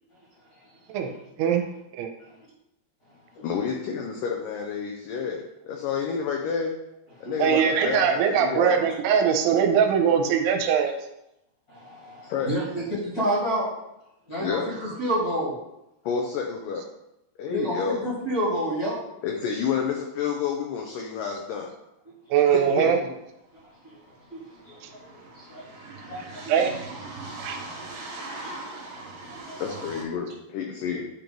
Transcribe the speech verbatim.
Movie tickets are set up nowadays. Yeah, that's all you need right there. Hey, yeah, they got they got Brad McManus, so they definitely gonna take that chance. Right. Yeah, they get the timeout. Now they gonna kick the field goal. Four seconds left. There you go. They gonna kick the field goal, yep. They say you wanna miss a field goal, we're gonna show you how it's done. Mm-hmm. Hey. That's crazy. Hate to see it.